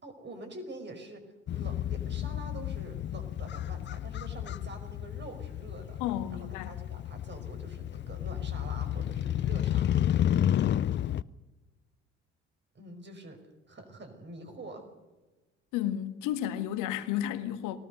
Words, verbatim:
哦，我们这边也是冷的，沙拉都是冷的凉拌菜，但是它上面加的那个肉是热的。哦，明白。然后大家就把它叫做就是那个暖沙拉或者是热沙拉。嗯，就是很很迷惑。嗯，听起来有点有点疑惑。